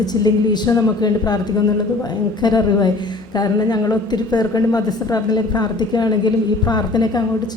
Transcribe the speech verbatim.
ില്ലെങ്കിൽ ഈശോ നമുക്ക് വേണ്ടി പ്രാർത്ഥിക്കുക എന്നുള്ളത് ഭയങ്കര അറിവായി. കാരണം ഞങ്ങൾ ഒത്തിരി പേർക്ക് വേണ്ടി മധ്യസ്ഥ പ്രാർത്ഥനയിലേക്ക് പ്രാർത്ഥിക്കുകയാണെങ്കിലും ഈ പ്രാർത്ഥനയൊക്കെ അങ്ങോട്ട്